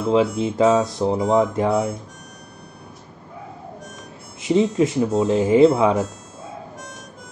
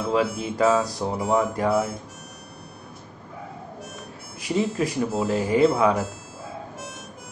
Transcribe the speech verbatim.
भगवद गीता सोलहवां अध्याय। श्री कृष्ण बोले, हे भारत,